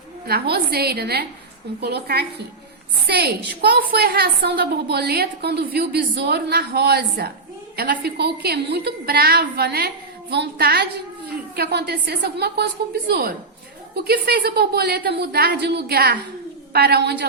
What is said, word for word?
na roseira, né? Vamos colocar aqui. seis. Qual foi a reação da borboleta quando viu o besouro na rosa? Ela ficou o quê? Muito brava, né? Vontade de que acontecesse alguma coisa com o besouro. O que fez a borboleta mudar de lugar para onde ela